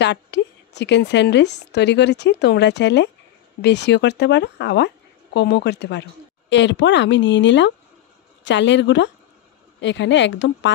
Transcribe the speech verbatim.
চারটি chicken sandwich তৈরি করেছি। তোমরা চাইলে বেশিও করতে পারো, আবার কমও করতে পারো। এরপর আমি নিয়ে নিলাম চালের গুঁড়া। এখানে একদম